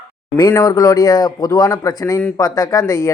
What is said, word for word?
மீனவர்களுடைய பொதுவான பிரச்சனைன்னு பார்த்தாக்கா அந்த